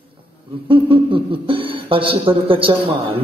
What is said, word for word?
Acho que tá do Cachamar.